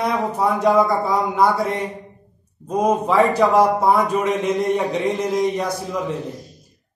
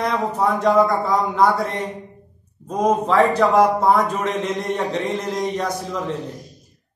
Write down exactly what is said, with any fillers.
वो फान जावा का काम ना करे, वो वाइट जावा पांच जोड़े ले ले या ग्रे ले ले या सिल्वर ले ले,